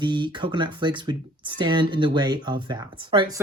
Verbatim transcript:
the coconut flakes would stand in the way of that. All right, so